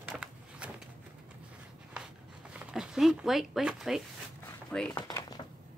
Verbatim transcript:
I think, wait, wait, wait, wait.